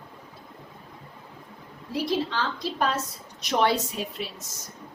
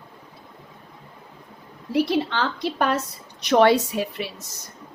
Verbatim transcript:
लेकिन आपके पास चॉइस है फ्रेंड्स।